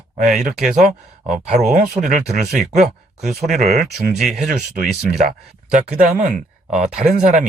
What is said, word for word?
예, 이렇게 해서 어, 바로 소리를 들을 수 있고요. 그 소리를 중지해 줄 수도 있습니다. 자, 그 다음은 어, 다른 사람이